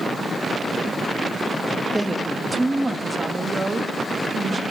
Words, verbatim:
They had two months on the road.